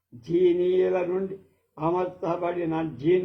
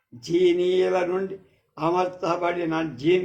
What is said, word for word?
జీనీల నుండి అమర్చబడిన జీన్